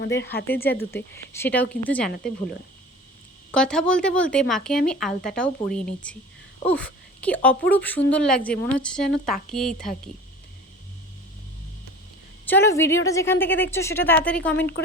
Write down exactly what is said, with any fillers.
আমাদের হাতের জাদুতে সেটাও কিন্তু জানাতে ভুলো না। কথা বলতে বলতে মাকে আমি আলতাটাও পরিয়ে নিচ্ছি। উফ, কি অপরূপ সুন্দর লাগছে, মনে হচ্ছে যেন তাকিয়েই থাকি। চলো ভিডিওটা যেখান থেকে দেখছো সেটা তাড়াতাড়ি কমেন্ট করে